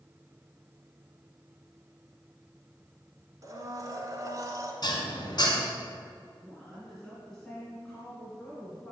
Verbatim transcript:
No, I just left the same car was drove.